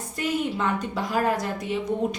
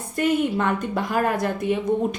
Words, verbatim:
से ही मालती बाहर आ जाती है, वो उठ